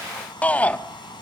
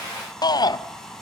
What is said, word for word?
Oh!